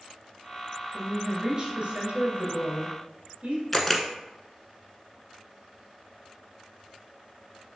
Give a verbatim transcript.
When we had reached the center of the globe, Heath